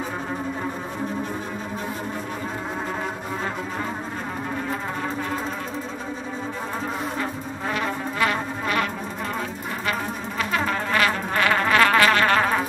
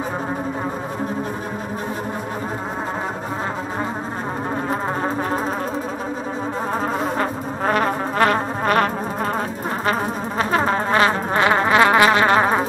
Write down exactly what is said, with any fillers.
(no speech)